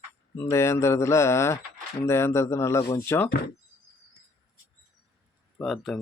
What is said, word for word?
இந்த இயந்திரத்தில் இந்த இயந்திரத்தை நல்லா கொஞ்சம் பார்த்துங்க.